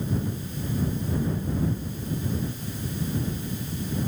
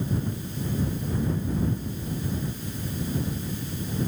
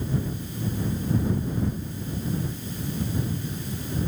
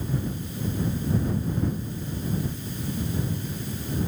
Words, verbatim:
(no speech)